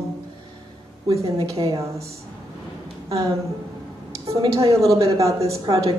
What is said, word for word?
within the chaos. Um, so let me tell you a little bit about this project.